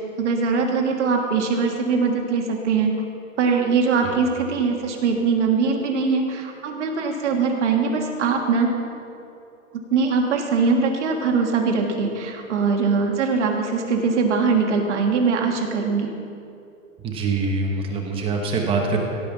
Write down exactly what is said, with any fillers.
अगर ज़रूरत लगे तो आप पेशेवर से भी मदद ले सकते हैं। पर ये जो आपकी स्थिति है सच में इतनी गंभीर भी नहीं है, आप बिल्कुल इससे उभर पाएँगे। बस आप ना अपने आप पर संयम रखिए और भरोसा भी रखिए और ज़रूर आप इस स्थिति से बाहर निकल पाएँगे, मैं आशा करूँगी। जी, मतलब मुझे आपसे बात कर